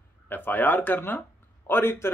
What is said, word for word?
F I R करना और एक तरह